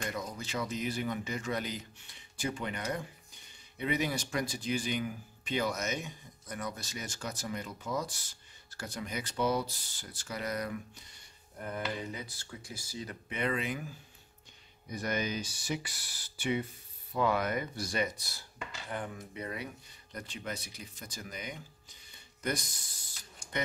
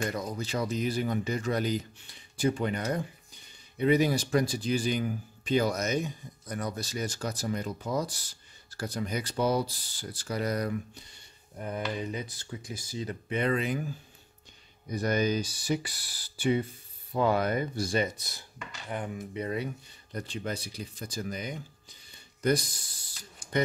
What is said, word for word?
which I'll be using on Dirt Rally two point oh. Everything is printed using P L A, and obviously it's got some metal parts. It's got some hex bolts. It's got a uh, let's quickly see, the bearing is a six two five Z um, bearing that you basically fit in there. This